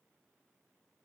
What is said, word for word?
(no speech)